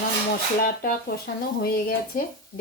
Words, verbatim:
আমার মশলাটা কষানো হয়ে গেছে।